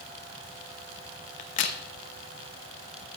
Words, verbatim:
(no speech)